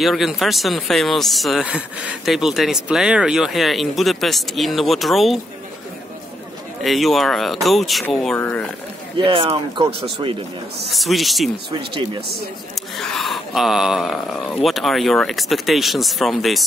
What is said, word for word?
Jürgen Persson, famous uh, table tennis player. You're here in Budapest. In what role? Uh, you are a coach or? Yeah, I'm coach for Sweden. Yes. Swedish team. Swedish team. Yes. Uh, what are your expectations from this